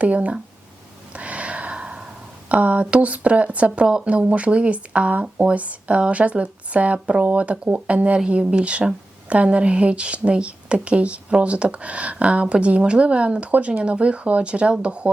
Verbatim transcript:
активна. Туз – це про неможливість, а ось жезли – це про таку енергію більше та енергічний такий розвиток подій. Можливе надходження нових джерел доходу.